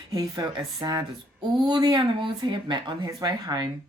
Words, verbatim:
He felt as sad as all the animals he had met on his way home.